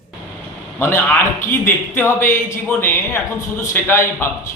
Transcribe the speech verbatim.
মানে আর কি দেখতে হবে এই জীবনে, এখন শুধু সেটাই ভাবছি।